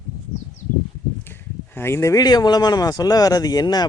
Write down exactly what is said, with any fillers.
இந்த வீடியோ மூலமாக நம்ம சொல்ல வர்றது என்ன